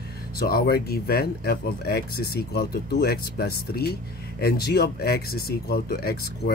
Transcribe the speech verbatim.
So our given f of x is equal to two x plus three and g of x is equal to x squared